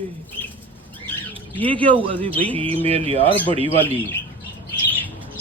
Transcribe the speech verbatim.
ये क्या हुआ जी भाई? फीमेल यार बड़ी वाली।